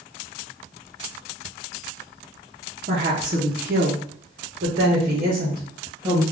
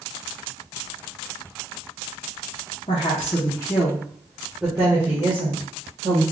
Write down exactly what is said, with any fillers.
Perhaps he'll be killed, but then if he isn't, he'll